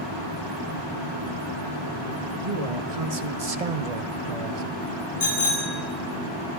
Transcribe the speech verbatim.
You are a consummate scoundrel, Harold.